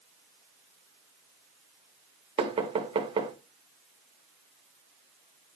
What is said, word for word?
(no speech)